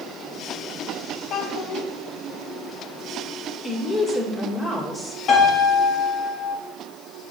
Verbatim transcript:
It isn't a mouse.